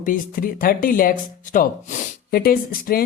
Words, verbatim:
rupees thirty lakhs stop. It is strange